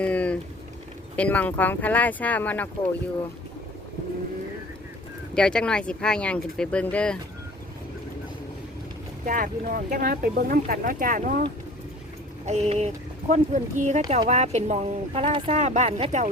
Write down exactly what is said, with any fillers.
เป็นหม่องของพระราชามอนาโคอยู่เดี๋ยวจักหน่อยสิพายางขึ้นไปเบิ่งเด้อจ้าพี่น้องจักหน่อยไปเบิ่งน้ำกันเนาะจ้าเนาะไอ้คนพื้นที่เขาเจ้าว่าเป็นหม่องพระราชาบ้านเขาเจ้า